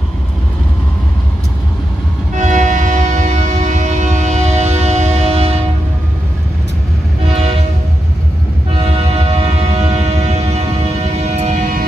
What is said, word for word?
(no speech)